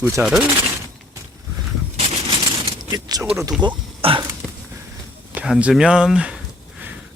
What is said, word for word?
의자를 이쪽으로 두고 이렇게 앉으면